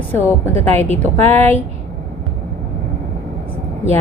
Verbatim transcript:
So, punta tayo dito kay